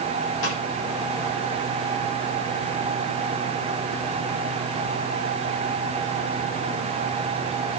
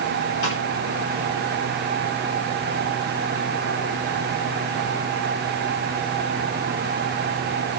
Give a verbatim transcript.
(no speech)